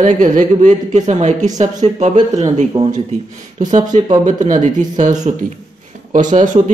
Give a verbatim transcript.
ऋग्वेद के समय की सबसे पवित्र नदी कौन सी थी? तो सबसे पवित्र नदी थी सरस्वती। और सरस्वती